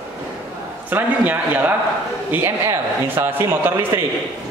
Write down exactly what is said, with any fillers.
Selanjutnya ialah I M L, instalasi motor listrik.